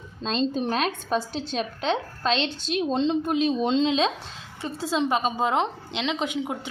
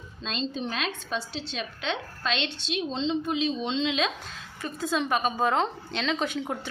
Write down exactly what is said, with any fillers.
Ninth maths first chapter பயிற்சி ஒன்று புள்ளி ஒன்றில் ஃபிஃப்த்து சம் பார்க்க போகிறோம். என்ன கொஷின் கொடுத்துருக்கோம்